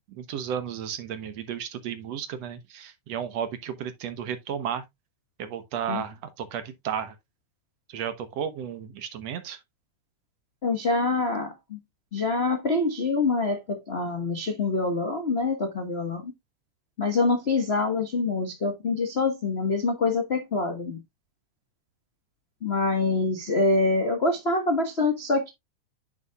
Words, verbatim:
muitos anos assim da minha vida eu estudei música, né? E é um hobby que eu pretendo retomar, que é voltar a tocar guitarra. Tu já tocou algum instrumento? Eu já, já aprendi uma época a mexer com violão, né? Tocar violão. Mas eu não fiz aula de música, eu aprendi sozinha. A mesma coisa teclado. Mas é, eu gostava bastante, só que